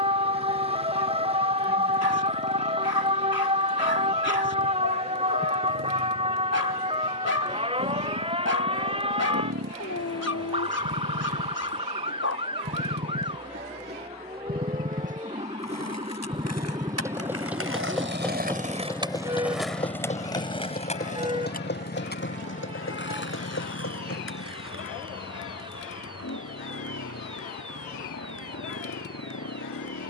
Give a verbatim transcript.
(no speech)